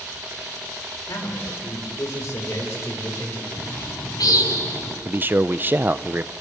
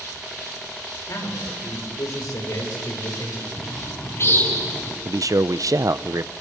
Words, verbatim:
To be sure we shall. He